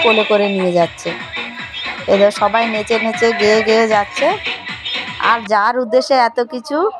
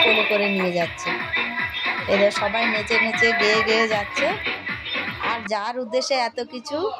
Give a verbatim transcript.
কোলে করে নিয়ে যাচ্ছে। এদের সবাই নেচে নেচে গেয়ে গেয়ে যাচ্ছে। আর যার উদ্দেশ্যে এত কিছু